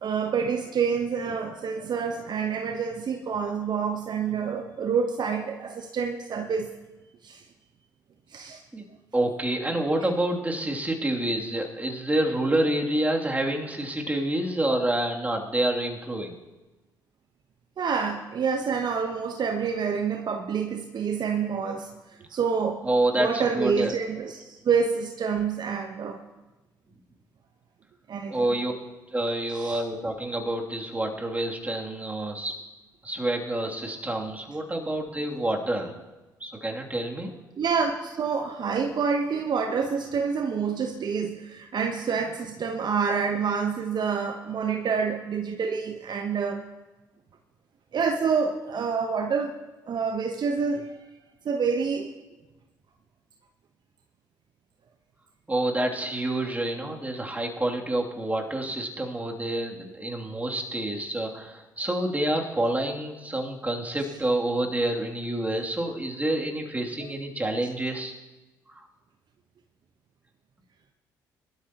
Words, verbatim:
uh, pedestrians, uh, sensors, and emergency calls box and uh, roadside assistant service. Okay, and what about the C C T Vs? Is there rural areas having C C T Vs or uh, not? They are improving. Yeah, yes, and almost everywhere in the public space and malls. So Oh, that's waterways good. and space systems and uh, Oh, anything. you uh, you are talking about this water waste and uh, s- swag uh, systems. What about the water? So can you tell me? Yeah, so high quality water system is the most stays and sweat system are advanced is uh, monitored digitally and uh, yeah, so uh, water uh, waste is a, it's a very Oh, that's huge. You know, there's a high quality of water system over there in most states. Uh, so they are following some concept uh, over there in U S. So is there any facing any challenges?